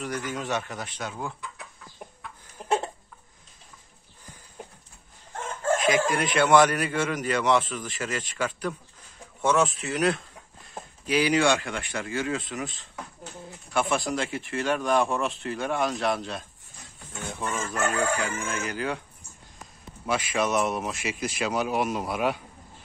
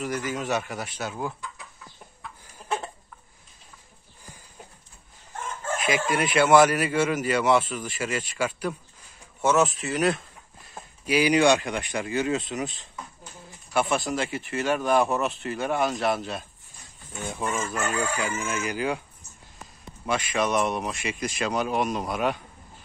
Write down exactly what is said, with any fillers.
dediğimiz arkadaşlar bu. Şeklini şemalini görün diye mahsus dışarıya çıkarttım. Horoz tüyünü giyiniyor arkadaşlar, görüyorsunuz. Kafasındaki tüyler daha horoz tüyleri, anca anca e, horozlanıyor, kendine geliyor. Maşallah oğlum, o şekil şemal on numara.